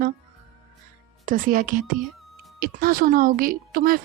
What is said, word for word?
ना। तसिया कहती है, इतना सुनाओगी तो मैं